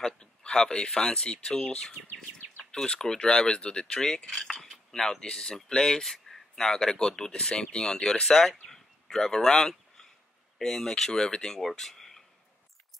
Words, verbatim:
have to have a fancy tools. Two screwdrivers do the trick. Now this is in place. Now I gotta go do the same thing on the other side. Drive around and make sure everything works.